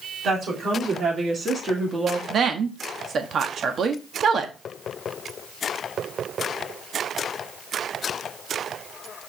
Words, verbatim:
That's what comes with having a sister who belongs. Then, said Tot sharply, tell it.